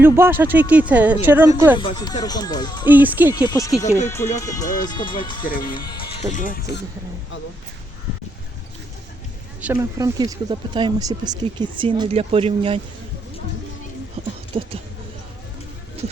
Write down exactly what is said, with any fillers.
Любаша чи який це? Ні, Черонко... це не Любаша, це рукомбой. І скільки, по скільки? За той кульок сто двадцять гривень. сто двадцять гривень. Алло. Ще ми в Франківську запитаємося, по скільки ціни для порівнянь. О, то, то.